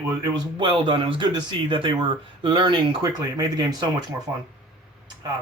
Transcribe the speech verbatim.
It was, it was well done. It was good to see that they were learning quickly. It made the game so much more fun.